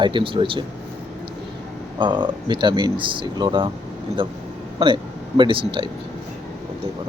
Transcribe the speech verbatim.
Items রয়েছে, vitamins এগুলোরা in the মানে medicine type বলতেই পারো।